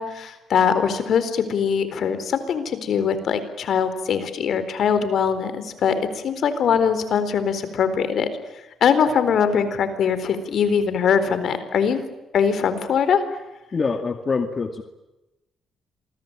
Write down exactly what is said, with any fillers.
that were supposed to be for something to do with like child safety or child wellness, but it seems like a lot of those funds were misappropriated. I don't know if I'm remembering correctly or if, if you've even heard from it. Are you are you from Florida? No, I'm from Pennsylvania.